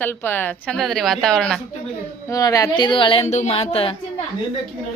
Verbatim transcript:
ಸ್ವಲ್ಪ ಚಂದ ಅದ್ರಿ ವಾತಾವರಣ. ನೋಡ್ರಿ ಅತ್ತಿದು ಹಳೆಂದು ಮಾತು